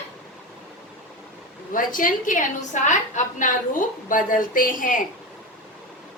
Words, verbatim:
वचन के अनुसार अपना रूप बदलते हैं।